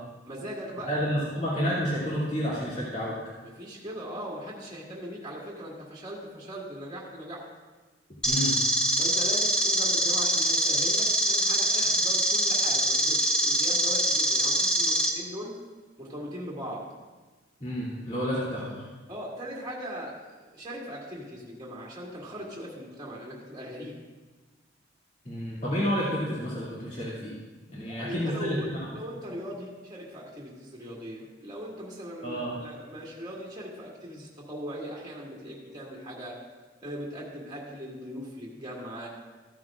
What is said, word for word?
مزاجك بقى. هل المفروض كمان مش هيكونوا كتير عشان يشجعوك؟ مفيش كده، اه ومحدش هيهتم بيك على فكره، انت فشلت فشلت نجحت نجحت. فانت لازم تنزل من الجامعه عشان هيسهل لك. تاني حاجه احضر كل حاجه، ما تجيبش الغياب ده وحش جدا، يعني تحس ان النصيحتين دول مرتبطين ببعض. امم اللي هو لازم تحضر. اه تالت حاجه شارك في اكتيفيتيز في الجامعه عشان تنخرط شويه في المجتمع لانك تبقى غريب. امم طب ايه نوع الاكتيفيتيز مثلا اللي كنت بتشارك فيه؟ يعني اكيد انت لو بتختلف. لو انت رياضي شارك في اكتيفيتيز رياضيه، لو انت مثلا اه لا مش رياضي شارك في اكتيفيتيز تطوعيه، احيانا بتلاقيك بتعمل حاجه، آه، بتقدم اكل للضيوف للجامعه،